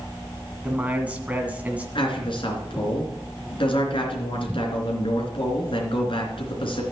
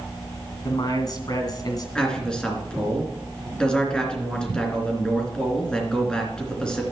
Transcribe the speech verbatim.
The mind spreads in... After the South Pole, does our captain want to tackle the North Pole, then go back to the Pacific?